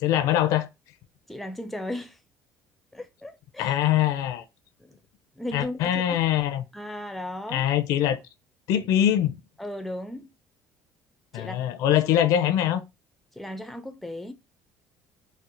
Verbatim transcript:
Chị làm ở đâu ta? Chị làm trên trời. À. Hình À, dung là chưa? à, À, đó. à, chị là tiếp viên. Ừ, đúng. Chị là À, ủa là chị làm cho hãng nào? chị làm cho hãng quốc tế.